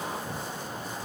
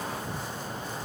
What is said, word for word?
(no speech)